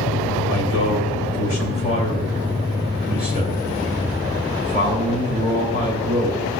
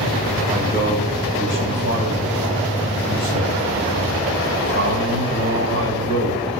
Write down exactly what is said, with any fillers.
I go pushing forward. And so, from your I go.